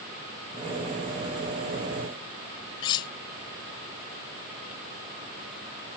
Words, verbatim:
(no speech)